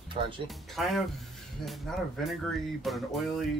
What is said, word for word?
Crunchy. Kind of, not a vinegary, but an oily